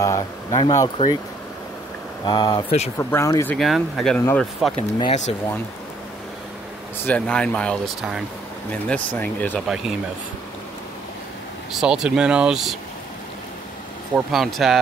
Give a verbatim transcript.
Uh, Nine Mile Creek, uh, fishing for brownies again. I got another fucking massive one. This is at Nine Mile this time. I mean, this thing is a behemoth. Salted minnows, four pound tab.